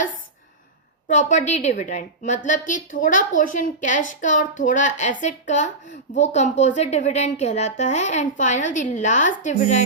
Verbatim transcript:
Property dividend, मतलब कि थोड़ा पोर्शन कैश का और थोड़ा एसेट का, वो कंपोजिट डिविडेंड कहलाता है। And final the last dividend